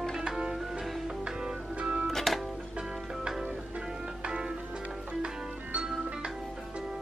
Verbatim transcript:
(no speech)